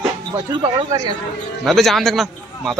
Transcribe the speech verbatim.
बच्चों पकड़ो कर मैं तो जान देखना माता